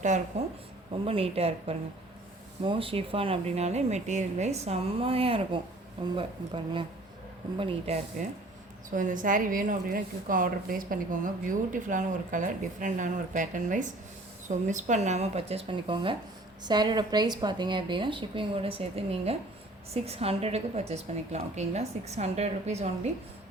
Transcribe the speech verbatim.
சாஃப்டாக இருக்கும், ரொம்ப நீட்டாக இருக்கு பாருங்கள். மோர் ஷிஃபான் அப்படின்னாலே மெட்டீரியல் வைஸ் செம்மையாக இருக்கும். ரொம்ப பாருங்களேன், ரொம்ப நீட்டாக இருக்குது. ஸோ இந்த சாரீ வேணும் அப்படின்னா குயிக்காக ஆர்டர் ப்ளேஸ் பண்ணிக்கோங்க. பியூட்டிஃபுல்லான ஒரு கலர், டிஃப்ரெண்ட்டான ஒரு பேட்டர்ன் வைஸ். ஸோ மிஸ் பண்ணாமல் பர்ச்சேஸ் பண்ணிக்கோங்க. சாரியோட ப்ரைஸ் பார்த்தீங்க அப்படின்னா ஷிப்பிங்கோடு சேர்த்து நீங்கள் சிக்ஸ் ஹண்ட்ரடுக்கு பர்ச்சேஸ் பண்ணிக்கலாம். ஓகேங்களா, சிக்ஸ் ஹண்ட்ரட் ருபீஸ் ஒன்லி